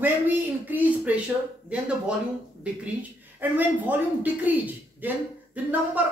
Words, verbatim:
When we increase pressure, then the volume decrease, and when volume decrease, then the number